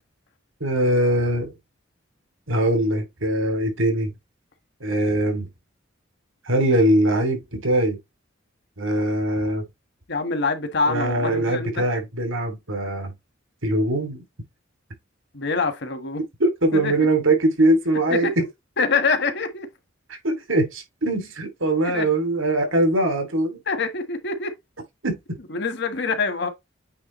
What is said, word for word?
أه هقول لك أه ايه تاني. أه هل اللعيب بتاعي أه يا عم اللعيب بتاعنا أه وماله اللعيب انت. بتاعك بيلعب أه في الهجوم؟ بيلعب في الهجوم. قسما بالله انا متأكد في اسم معين. ايش؟ والله انا أنا على طول. بنسبة كبيرة هيبقى.